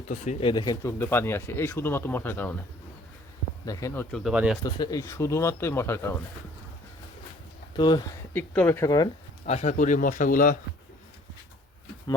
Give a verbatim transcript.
করতেছি, এই দেখেন চোখ দিয়ে পানি আসে, এই শুধুমাত্র মশার কারণে। দেখেন ওর চোখ দিয়ে পানি আসতেছে, এই শুধুমাত্র এই মশার কারণে। তো একটু অপেক্ষা করেন, আশা করি মশাগুলা